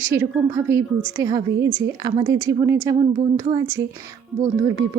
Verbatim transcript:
সেরকমভাবেই বুঝতে হবে যে আমাদের জীবনে যেমন বন্ধু আছে, বন্ধুর বিপদ